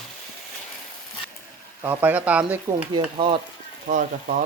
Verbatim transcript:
ต่อไปก็ตามด้วยกุ้งที่ทอดทอดกับซอส